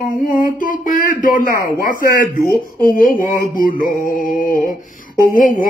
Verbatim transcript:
àwọn tó gbé dọ́là wá sẹ́dọ̀ owó wọgbó lọ owó wọ.